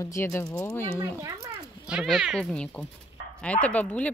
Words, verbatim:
Деда Вова им рвет клубнику. А это бабуля